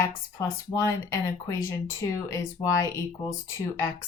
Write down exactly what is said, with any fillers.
x plus one, and equation two is y equals two x